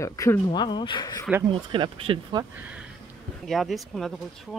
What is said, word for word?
que le noir, hein. Je vous les remontrerai la prochaine fois. Regardez ce qu'on a de retour.